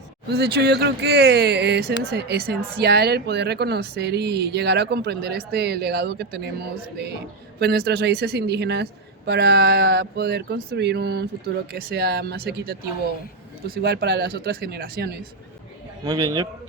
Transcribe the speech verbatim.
Pues de hecho yo creo que es esen- esencial el poder reconocer y llegar a comprender este legado que tenemos de pues nuestras raíces indígenas para poder construir un futuro que sea más equitativo, pues igual para las otras generaciones. Muy bien, yo